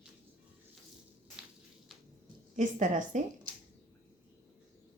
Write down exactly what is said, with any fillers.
इस तरह से